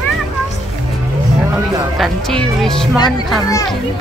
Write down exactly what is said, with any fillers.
เราอยู่กันที่ Richmond Pumpkin